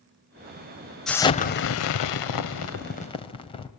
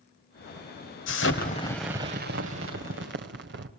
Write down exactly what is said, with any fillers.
(no speech)